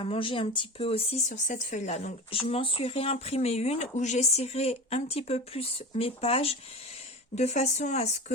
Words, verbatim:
à manger un petit peu aussi sur cette feuille là. Donc je m'en suis réimprimé une où j'ai serré un petit peu plus mes pages de façon à ce que